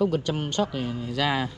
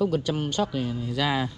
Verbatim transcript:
không cần chăm sóc thì ra